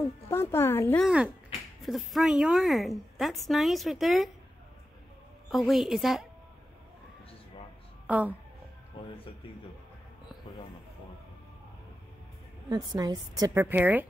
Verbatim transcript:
Oh, Bubba, look. For the front yard. That's nice right there. Oh, wait, is that... It's just rocks. Oh. Well, it's a thing to put on the floor. That's nice. To prepare it?